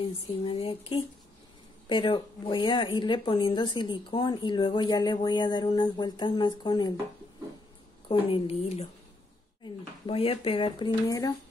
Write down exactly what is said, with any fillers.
encima de aquí. Pero voy a irle poniendo silicón y luego ya le voy a dar unas vueltas más con el, con el hilo. Bueno, voy a pegar primero